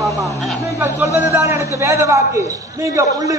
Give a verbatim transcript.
நீங்கள் சொல்வதுதான் எனக்கு வேத வாக்கு. நீங்க புள்ளி